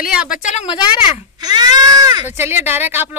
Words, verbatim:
चलिए आप बच्चा लोग मजा आ रहा है। हाँ। तो चलिए डायरेक्ट आप लोग